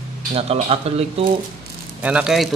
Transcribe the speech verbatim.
Nah kalau akrilik tuh enaknya itu